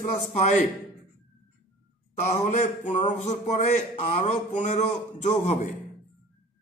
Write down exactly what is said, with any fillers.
Plus five, তাহলে পনেরো বছর পরে আরো পনেরো যোগ হবে।